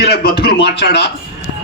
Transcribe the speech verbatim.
బతుకులు మార్చాడా?